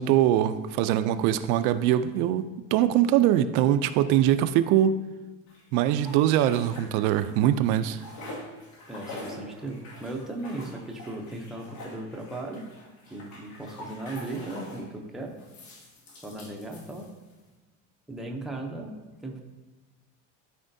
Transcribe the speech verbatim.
tô fazendo alguma coisa com a Gabi, eu, eu tô no computador. Então, tipo, tem dia que eu fico mais de doze horas no computador, muito mais. É, isso é bastante tempo. Mas eu também, só que tipo, eu tenho que ficar no computador do trabalho, que não posso fazer nada direito, né, o que eu quero, só navegar e tal. E daí em casa, tempo